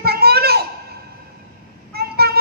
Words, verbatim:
Pangulo!